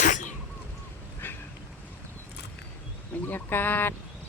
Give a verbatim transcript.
บรรยากาศ